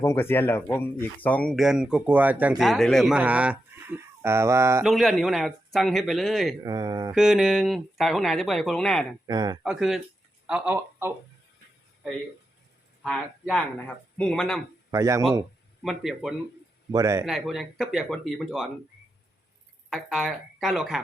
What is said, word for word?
ผมเกษียณแล้วผมอีกสองเดือนกว่าๆจังสิได้เริ่มมาหาอ่าว่าโรงเรือนนี่หัวหน้าสั่งเฮ็ดไปเลยเออคือหนึ่งถ้าหัวหน้าจะเปิดคนลงหน้าน่ะเออก็คือเอาเอาเอาไอ้หาย่างนะครับมุ้งมันนำหาย่างมุ้งมันเปียกฝนบ่ได้ได้เพราะหยังถ้าเปียกฝนตีมันจะอ่อนอาการหลอกขา